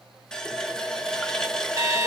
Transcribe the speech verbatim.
(no speech)